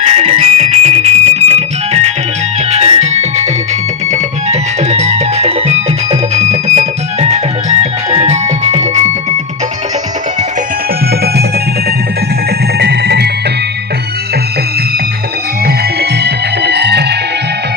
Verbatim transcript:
(no speech)